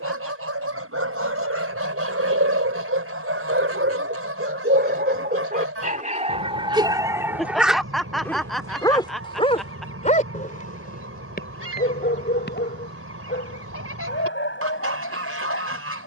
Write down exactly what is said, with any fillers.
(no speech)